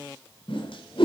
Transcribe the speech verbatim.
(no speech)